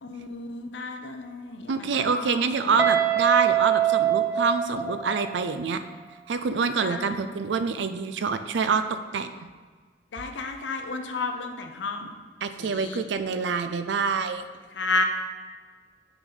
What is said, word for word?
อืมได้ได้โอเคโอเคงั้นเดี๋ยวอ้อแบบได้เดี๋ยวอ้อแบบส่งรูปห้องส่งรูปอะไรไปอย่างเงี้ยให้คุณอ้วนก่อนแล้วกันเผื่อคุณอ้วนมีไอเดียช่วยช่วยอ้อตกแต่งได้ได้ได้อ้วนชอบเรื่องแต่งห้องโอเคโอเคไว้คุยกันในไลน์บ๊ายบายค่ะ